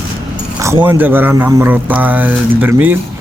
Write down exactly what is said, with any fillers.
اخوان دابا راه نعمرو البرميل